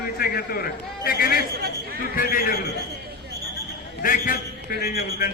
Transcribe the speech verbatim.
घेतो रे गणेश तू खेळते जगलो जय खेळ खेळते जगलो